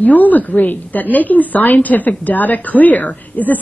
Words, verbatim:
You'll agree that making scientific data clear is